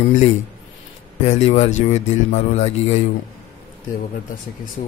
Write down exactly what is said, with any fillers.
family પહેલી વાર જોયું દિલ મારું લાગી ગયું તે વખત પાસે કે શું